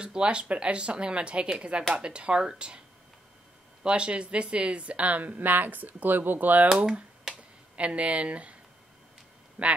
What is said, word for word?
blush, but I just don't think I'm going to take it because I've got the Tarte blushes. This is um, MAC's Global Glow, and then